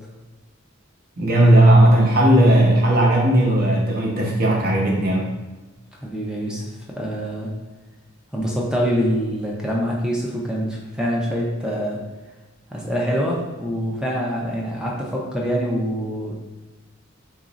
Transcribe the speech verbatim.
جامد أوي عامة. الحل الحل عجبني وطريقة تفكيرك عجبتني أوي. حبيبي يا يوسف، آه، انبسطت أوي بالكلام معاك يا يوسف، وكان فعلا شوية آه، أسئلة حلوة، وفعلا يعني قعدت أفكر يعني،